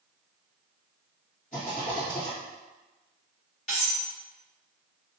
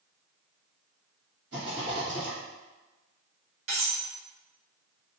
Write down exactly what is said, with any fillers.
(no speech)